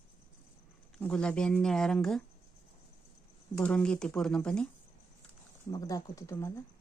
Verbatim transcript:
गुलाबी आणि निळा रंग भरून घेते पूर्णपणे, मग दाखवते तुम्हाला.